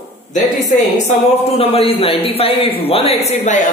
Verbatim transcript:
That is saying sum of two number is ninety-five. If one exceed by